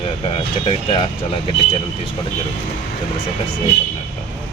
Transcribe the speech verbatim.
చిత్త చాలా గట్టి చర్యలు తీసుకోవడం జరుగుతుంది. చంద్రశేఖర్ శ్రీ కర్ణాటక.